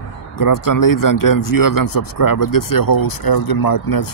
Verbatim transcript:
Good afternoon, ladies and gents, viewers and subscribers. This is your host, Elgin Martinez.